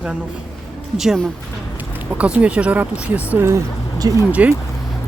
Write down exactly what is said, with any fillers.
Idziemy. Okazuje się, że ratusz jest y, gdzie indziej.